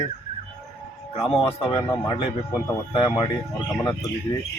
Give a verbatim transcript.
ಗ್ರಾಮ ವಾಸ್ತವ್ಯವನ್ನು ಮಾಡಲೇಬೇಕು ಅಂತ ಒತ್ತಾಯ ಮಾಡಿ ಅವ್ರ ಗಮನ ತಂದಿದ್ವಿ.